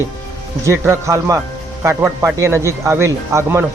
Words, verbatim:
જે ટ્રક હાલમાં કાટવડ પાટિયા નજીક આવેલ આગમન